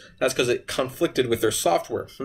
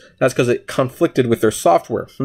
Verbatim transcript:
That's because it conflicted with their software.